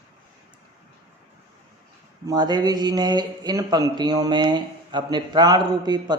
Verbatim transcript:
महादेवी जी ने इन पंक्तियों में अपने प्राण रूपी